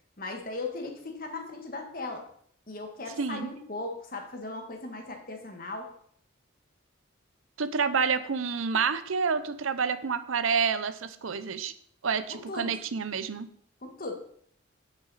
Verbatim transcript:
Mas daí eu teria que ficar na frente da tela. E eu quero sair Sim. um pouco, sabe, fazer uma coisa mais artesanal. Tu trabalha com marker ou tu trabalha com aquarela, essas coisas? Ou é Com tipo tudo, canetinha mesmo? com tudo.